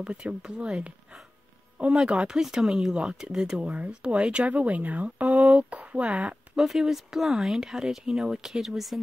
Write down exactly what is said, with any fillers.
with your blood. Oh my god, please tell me you locked the doors. Boy, drive away now. Oh, crap. Well, if he was blind, how did he know a kid was in